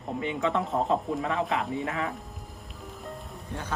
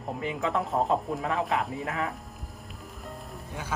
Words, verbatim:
ผมเองก็ต้องขอขอบคุณมาณโอกาสนี้นะฮะนี่นะครับ